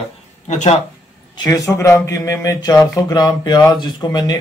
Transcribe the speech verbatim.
अच्छा छह सौ ग्राम कीमे में चार सौ ग्राम प्याज जिसको मैंने